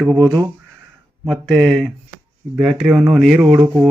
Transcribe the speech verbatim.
ಇಟ್ಕೋಬೋದು. ಮತ್ತು ಬ್ಯಾಟ್ರಿಯನ್ನು ನೀರು ಹುಡುಕುವ